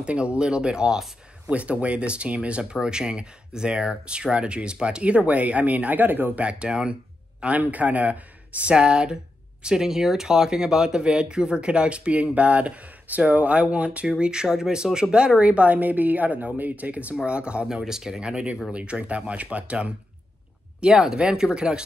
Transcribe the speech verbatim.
something a little bit off with the way this team is approaching their strategies. But either way, I mean, I got to go back down. I'm kind of sad sitting here talking about the Vancouver Canucks being bad. So I want to recharge my social battery by maybe, I don't know, maybe taking some more alcohol. No, just kidding. I don't even really drink that much. But um, yeah, the Vancouver Canucks